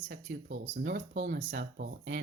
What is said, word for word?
have two poles, the North Pole and the South Pole, and